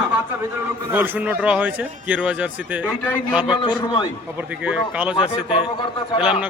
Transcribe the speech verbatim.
গোল শূন্য ড্র হয়েছে গেরুয়া জার্সিতে বারবাকপুর, অপরদিকে কালো জার্সিতে এলামনগর।